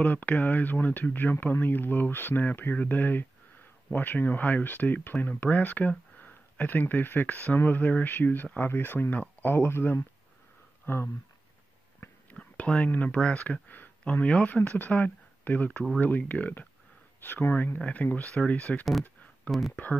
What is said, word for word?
What up, guys? Wanted to jump on the low snap here today. Watching Ohio State play Nebraska. I think they fixed some of their issues, obviously not all of them. Um, playing Nebraska, on the offensive side, they looked really good. Scoring, I think it was thirty-six points, going perfect.